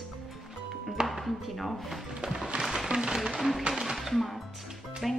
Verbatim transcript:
een beetje vindt hij nou. Oké, okay, tomaat. Ben